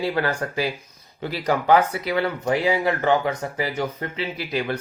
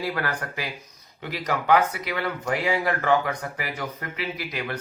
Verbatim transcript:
नहीं बना सकते, क्योंकि कंपास से केवल हम वही एंगल ड्रॉ कर सकते हैं जो फिफ्टीन की टेबल